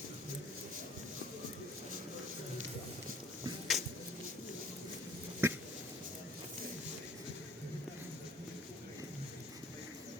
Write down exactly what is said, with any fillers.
(no speech)